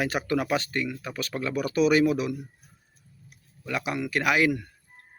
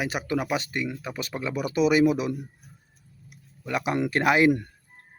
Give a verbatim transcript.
sakto na fasting, tapos pag laboratory mo doon wala kang kinain,